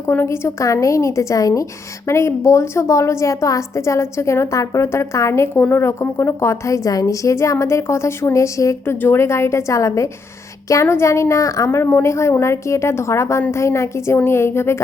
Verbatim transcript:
কোনো কিছু কানেই নিতে চায়নি। মানে বলছো বলো যে এত আস্তে চালাচ্ছ কেন, তারপরে তার কানে কোনো রকম কোনো কথাই যায়নি। সে যে আমাদের কথা শুনে সে একটু জোরে গাড়িটা চালাবে, কেন জানি না। আমার মনে হয় ওনার কি এটা ধরা বান্ধাই নাকি যে উনি এইভাবে